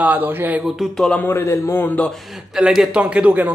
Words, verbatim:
cioè con tutto l'amore del mondo. L'hai detto anche tu che non